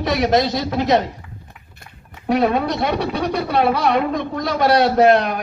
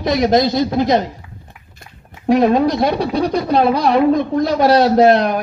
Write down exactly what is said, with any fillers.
தயவு செய்து திணிக்காதீங்க. நீங்க உங்க கருத்து திணிக்கிறதுனாலதான் அவங்களுக்குள்ள வர அந்த